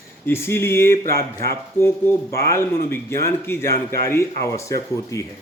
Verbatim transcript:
इसीलिए प्राध्यापकों को बाल मनोविज्ञान की जानकारी आवश्यक होती है।